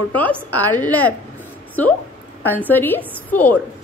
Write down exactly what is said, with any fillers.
Motors are left. So answer is four.